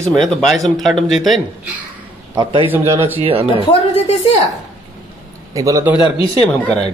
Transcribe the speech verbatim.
में तो बाईस में थर्ड में जीते न और तेईस में जाना चाहिए। फोर में जीते से ये बोला दो हजार बीस में हम कराए।